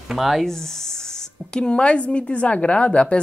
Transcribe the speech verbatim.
Mas o que mais me desagrada, apesar